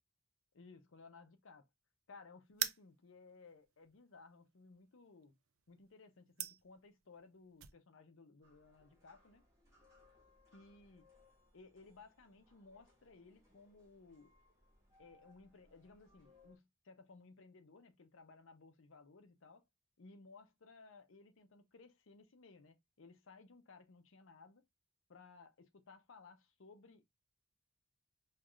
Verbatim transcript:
Isso, com Leonardo DiCaprio. Cara, é um filme assim que é, é bizarro, é um filme muito muito interessante assim que conta a história do personagem do, do Leonardo DiCaprio, né? Que ele basicamente mostra ele como é, um empre... digamos assim, um, de certa forma um empreendedor, né? Porque ele trabalha na bolsa de valores e tal, e mostra ele tentando crescer nesse meio, né? Ele sai de um cara que não tinha nada para escutar falar sobre